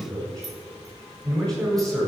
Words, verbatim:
village, in which there was service